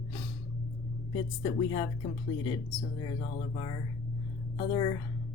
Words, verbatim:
bits that we have completed. So there's all of our other